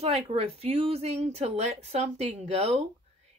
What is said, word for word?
like refusing to let something go